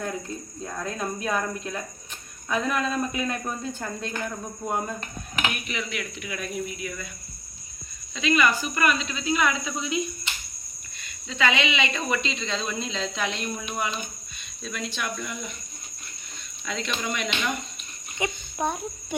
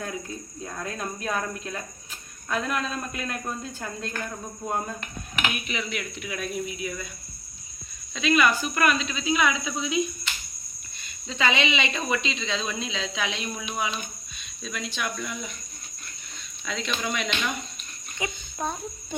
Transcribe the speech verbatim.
தான் இருக்குது, யாரையும் நம்பி ஆரம்பிக்கலை. அதனால தான் மக்களே நான் இப்போ வந்து சந்தைகள்லாம் ரொம்ப போகாமல் வீட்டில் இருந்து எடுத்துகிட்டு கிடக்கேன் வீடியோவை. பார்த்தீங்களா சூப்பராக வந்துட்டு பார்த்தீங்களா. அடுத்த பகுதி இந்த தலையில் லைட்டாக ஒட்டிகிட்டு இருக்கு, அது ஒன்றும் இல்லை, தலையும் முள்ளுவாலும் இது பண்ணி சாப்பிடலாம்ல. அதுக்கப்புறமா என்னென்னா பருப்பு